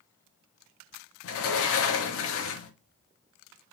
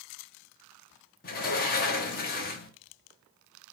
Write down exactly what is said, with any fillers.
(no speech)